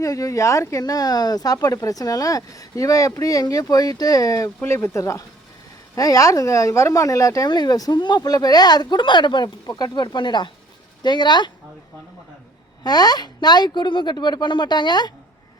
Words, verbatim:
ஐயோ யாருக்கு என்ன சாப்பாடு பிரச்சனைலாம் இவன் எப்படி எங்கேயோ போயிட்டு பிள்ளை பெற்றுறான். யார் வருமானம் இல்லாத டைமில் இவன் சும்மா பிள்ளை பேரே அது குடும்ப கட்டுப்பாடு கட்டுப்பாடு பண்ணிடா ஜெயங்கரா. ஆ நாய்க்கு குடும்ப கட்டுப்பாடு பண்ண மாட்டாங்க.